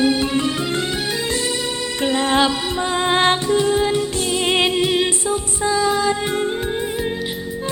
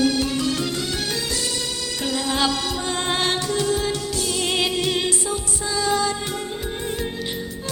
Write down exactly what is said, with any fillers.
กลับมาคืนถิ่นสุขสันต์